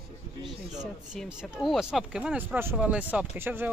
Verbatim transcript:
шістдесят сімдесят. О, сапки. Мене спрашували сапки. Зараз вже